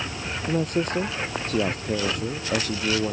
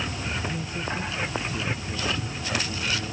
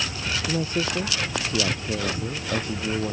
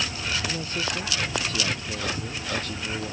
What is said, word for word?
Come on, sister. Yeah, okay, okay. That's a good one.